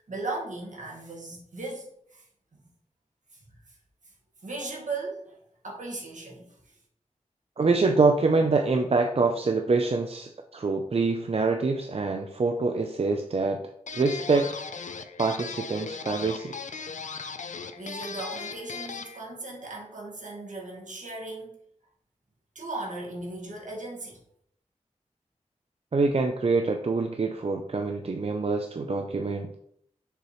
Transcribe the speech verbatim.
Belonging and vis- vis- visible appreciation. We should document the impact of celebrations through brief narratives and photo essays that respect participants' privacy. Visual documentation needs consent and consent driven sharing to honor individual agency. We can create a toolkit for community members to document